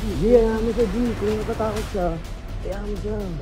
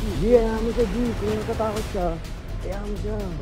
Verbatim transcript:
Hindi, hayaan mo siya, G. Kung nakatakot siya, hayaan mo siya.